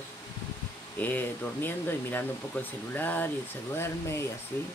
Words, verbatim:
eh, durmiendo y mirando un poco el celular y él se duerme y así.